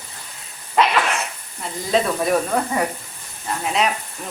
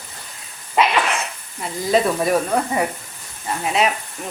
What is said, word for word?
നല്ല തുമ്മൽ വന്നു. അങ്ങനെ